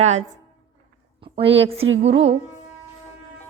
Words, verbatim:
महाराज व एक श्री गुरु